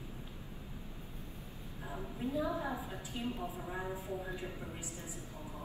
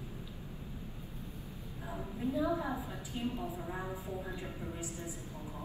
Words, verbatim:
Um, we now have a team of around four hundred baristas in Hong Kong.